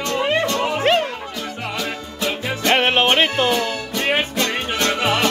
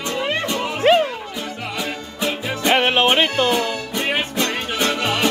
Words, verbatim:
Es de lo bonito.